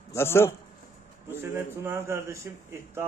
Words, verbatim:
Nasıl? Bu sene Tunağan kardeşim iddia